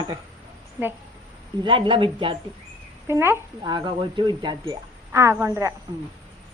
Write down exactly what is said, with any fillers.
ഇതല്ല വിദ്യാർത്ഥി പിന്നെ ആകെ കൊച്ചു വിദ്യാർത്ഥിയാ ആ കൊണ്ടുവരാം